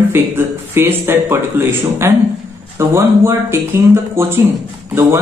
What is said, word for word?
face that particular issue, and the one who are taking the coaching, the one